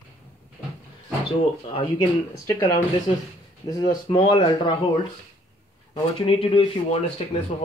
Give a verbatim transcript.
So uh, you can stick around. This is this is a small ultra holds. Now what you need to do if you want a thickness of